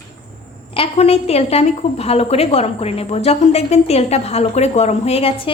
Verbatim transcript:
এখন এই তেলটা আমি খুব ভালো করে গরম করে নেব। যখন দেখবেন তেলটা ভালো করে গরম হয়ে গেছে